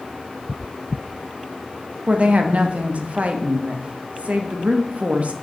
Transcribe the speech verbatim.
where they have nothing to fight me with. Save the brute force